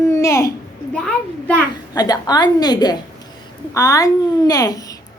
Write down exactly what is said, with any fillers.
Ne? Ben ben. Hadi anne de. Anne.